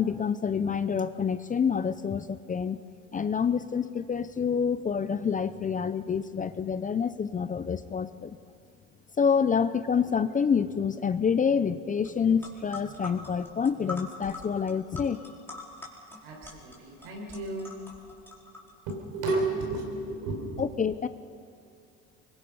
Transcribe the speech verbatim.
becomes a reminder of connection, not a source of pain. And long distance prepares you for life realities where togetherness is not always possible. So, love becomes something you choose every day with patience, trust, and quiet confidence. That's all I would say. Absolutely. Thank you. Okay,